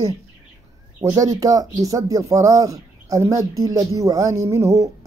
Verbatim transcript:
وذلك لسد الفراغ المادي الذي يعاني منه